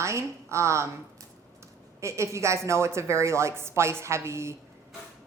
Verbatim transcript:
Um, if you guys know, it's a very like spice heavy